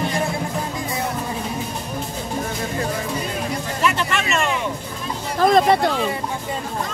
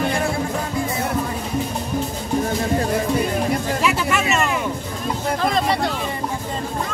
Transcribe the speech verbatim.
Pablo. Pablo Pato.